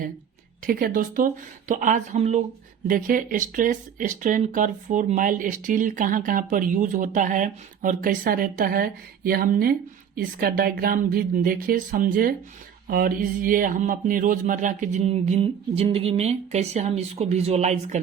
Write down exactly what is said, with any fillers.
ठीक है दोस्तों, तो आज हम लोग देखें stress strain curve for mild steel कहाँ कहाँ पर यूज होता है और कैसा रहता है, ये हमने इसका डायग्राम भी देखे समझे और इस ये हम अपनी रोजमर्रा की जिंदगी में कैसे हम इसको विजुअलाइज करें।